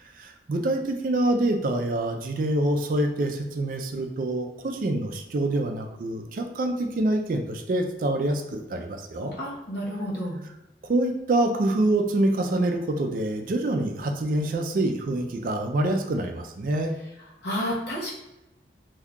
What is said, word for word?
具体的なデータや事例を添えて説明すると、個人の主張ではなく、客観的な意見として伝わりやすくなりますよ。あ、なるほど。こういった工夫を積み重ねることで、徐々に発言しやすい雰囲気が生まれやすくなりますね。ああ、確